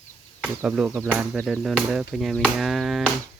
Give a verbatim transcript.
อยู่กับลูกกับหลานไปเดินๆเด้อพ่อใหญ่แม่ใหญ่